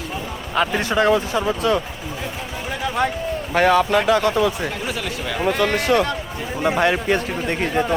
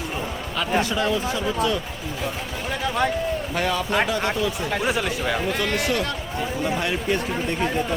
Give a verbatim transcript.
আটত্রিশশো টাকা বলছে সর্বোচ্চ। ভাইয়া আপনারটা কত বলছে? উনচল্লিশশো। ভাইয়া উনচল্লিশশো। আমরা ভাইয়ের পেজ একটু দেখি যে